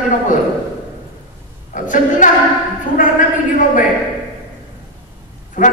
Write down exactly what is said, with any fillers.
Setelah surah Nabi dirobek,